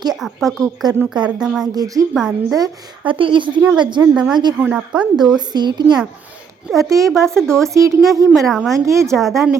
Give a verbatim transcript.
ਕਿ ਆਪਾਂ ਕੁੱਕਰ ਨੂੰ ਕਰ ਦੇਵਾਂਗੇ ਜੀ ਬੰਦ ਅਤੇ ਇਸ ਦੀਆਂ ਵੱਜਣ ਦੇਵਾਂਗੇ ਹੁਣ ਆਪਾਂ ਦੋ ਸੀਟੀਆਂ ਅਤੇ ਬਸ ਦੋ ਸੀਟੀਆਂ ਹੀ ਮਰਾਵਾਂਗੇ, ज़्यादा नहीं